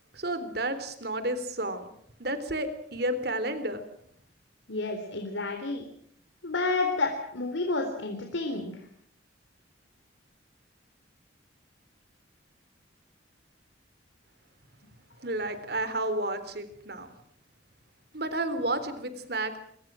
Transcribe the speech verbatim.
So that's not a song. That's a year calendar. Yes, exactly. But the movie was entertaining. Like I have watched it now. But I'll watch it with snack